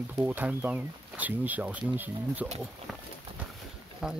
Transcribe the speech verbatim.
坡摊方，请小心行走。嗨。